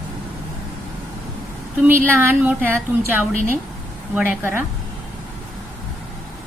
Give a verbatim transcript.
तुम्ही लहान मोठ्या तुमच्या आवडीने वड्या करा.